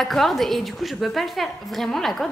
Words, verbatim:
La corde, et du coup je peux pas le faire. Vraiment la corde